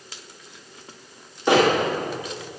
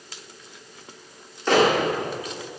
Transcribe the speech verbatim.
(no speech)